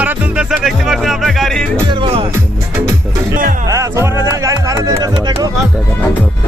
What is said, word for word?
ভাড়া তুলতেছে, দেখতে পাচ্ছেন আপনার গাড়ির। হ্যাঁ, সবার কাছে গাড়ি ভাড়া তুলতেছে, দেখো।